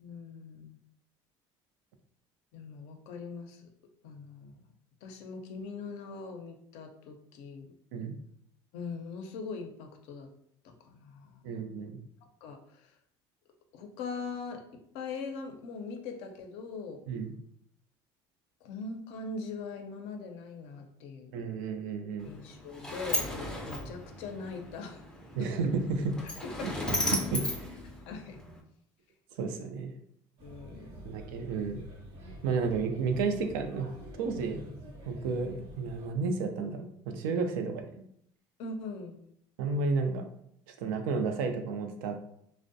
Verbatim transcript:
うん。でも分かります。あの、私も君の名は。を見た時、うん。うん、ものすごいインパクトだったかな。うんうん。なんか、他いっぱい映画も見てたけど、うん。この感じは今までないなっていううんうんうんうん。印象で、めちゃくちゃ泣いた。はい。そうですよね。うん。だけうん。まあなんか見見返してからの、当時、僕、な何年生だったんだろう。まあ、中学生とかで、うん。あんまりなんか、ちょっと泣くのダサいとか思ってた